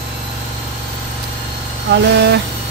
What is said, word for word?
ale